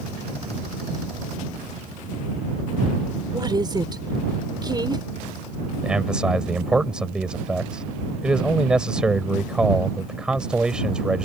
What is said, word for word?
What is it, Keith? To emphasize the importance of these effects, it is only necessary to recall that the constellations registered